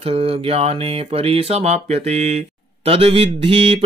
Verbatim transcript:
ज्ञाने परिसमाप्यते तद्विद्धि